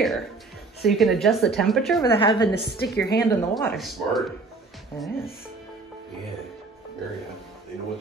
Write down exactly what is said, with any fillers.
here. So you can adjust the temperature without having to stick your hand in the water. Smart. It is. Yeah, very happy. You know what?